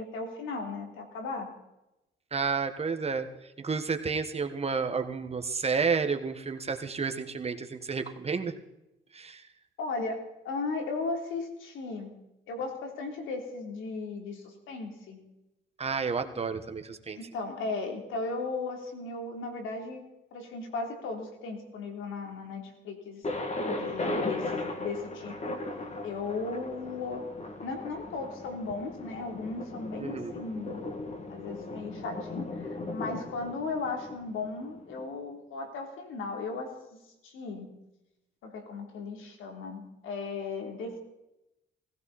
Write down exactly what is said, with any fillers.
até o final, né? Até acabar. Ah, pois é. Inclusive, você tem, assim, alguma, alguma série, algum filme que você assistiu recentemente, assim, que você recomenda? Olha, ah, eu assisti. Eu gosto bastante desses de, de suspense. Ah, eu adoro também suspense. Então, é, então eu, assim, eu, na verdade, praticamente quase todos que tem disponível na, na Netflix de, desse, desse tipo, eu. Não, não todos são bons, né? Alguns são bem, Uhum. assim, às vezes meio chatinho, mas quando eu acho um bom, eu vou até o final. Eu assisti, deixa eu ver como que ele chama. É,